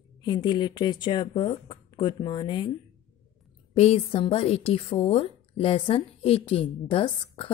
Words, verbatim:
Hindi literature book. Good morning. Page number eighty-four, lesson eighteen. Das